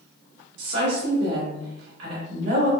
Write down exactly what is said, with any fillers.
So smooth in, and at no